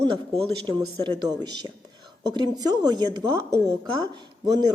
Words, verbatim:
у навколишньому середовищі. Окрім цього, є два ООК, вони